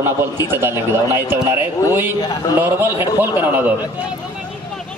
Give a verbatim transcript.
बोलती ते दाले बिदावना आइते उनारे कोई नॉर्मल हेडफोन करना दो